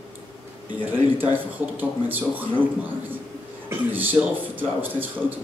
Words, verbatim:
En je realiteit van God op dat moment zo groot maakt. En je zelfvertrouwen steeds groter